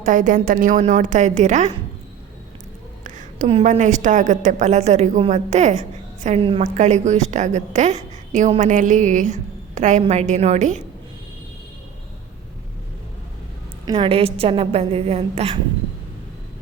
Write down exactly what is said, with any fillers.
ಆಗ್ತಾ ಇದೆ ಅಂತ ನೀವು ನೋಡ್ತಾ ಇದ್ದೀರಾ. ತುಂಬಾ ಇಷ್ಟ ಆಗುತ್ತೆ ಫಲದವರಿಗೂ ಮತ್ತು ಸಣ್ಣ ಮಕ್ಕಳಿಗೂ ಇಷ್ಟ ಆಗುತ್ತೆ. ನೀವು ಮನೆಯಲ್ಲಿ ಟ್ರೈ ಮಾಡಿ ನೋಡಿ ನೋಡಿ ಎಷ್ಟು ಚೆನ್ನಾಗಿ ಬಂದಿದೆ ಅಂತ.